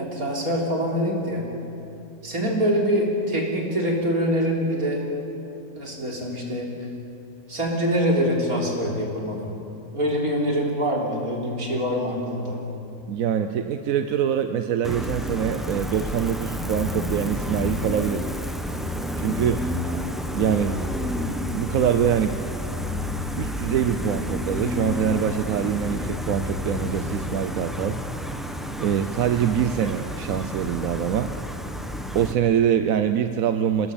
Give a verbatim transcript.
transfer falan dedik ya. Senin böyle bir teknik direktör önerin, bir de nasıl desem işte sence nerelere transfer yapılmalı? Öyle bir önerin var mı? Öyle bir şey var mı aklında? Yani teknik direktör olarak mesela geçen sene e, doksan dokuz puan toplayan İsmail kalabilir. Çünkü yani bu kadar da yani üst düzey bir puan topladı. Şu an Fenerbahçe tarihinin en yüksek puan toplayan hocası İsmail Kartal. E, sadece bir sene şans verildi adama. O senede de yani bir Trabzon maçı